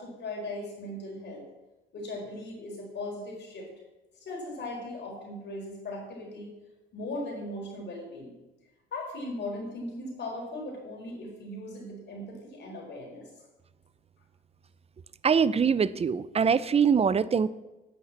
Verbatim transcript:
to prioritize mental health, which I believe is a positive shift. Still, society often praises productivity more than emotional well being. I feel modern thinking is powerful, but only if we use it with empathy and awareness. I agree with you, and I feel modern think